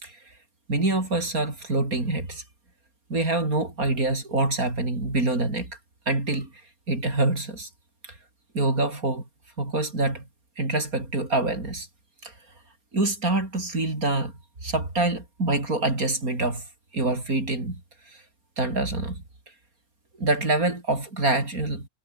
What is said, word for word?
Many of us are floating heads. We have no ideas what's happening below the neck until it hurts us. Yoga fo- focus that introspective awareness. You start to feel the subtle micro adjustment of your feet in Tandasana. That level of gradual